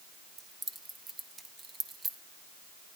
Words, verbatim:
(no speech)